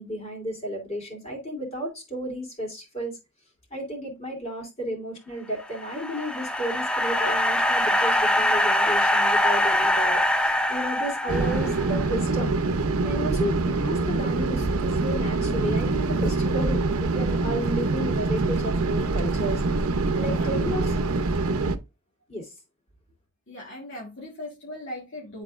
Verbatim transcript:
behind the celebrations. I think without stories, festivals, I think it might lose their emotional depth. And I believe these stories create emotional bridges between the generation without any doubt. You know, this allows the wisdom and also it has the learning to, to flow naturally. I think the festival become our living narratives of many cultures. Like tell us, yes. Yeah, and every festival like a